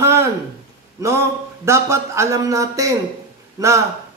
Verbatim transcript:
no? Dapat alam natin na